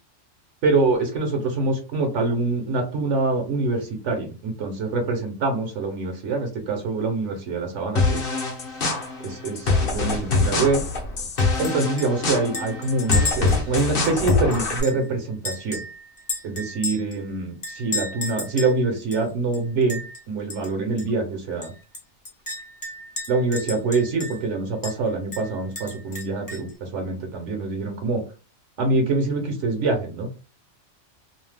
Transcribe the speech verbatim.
pero es que nosotros somos como tal un- una tuna universitaria, entonces representamos a la universidad, en este caso la Universidad de La Sabana, que es, es, es donde yo me gradué. Entonces digamos que hay, hay como una, espe- hay una especie de permiso de representación. Es decir, em, si la tuna, si la universidad no ve como el valor en el viaje, o sea, la universidad puede decir, porque ya nos ha pasado, el año pasado nos pasó con un viaje a Perú, casualmente también, nos dijeron como, a mí de qué me sirve que ustedes viajen, ¿no?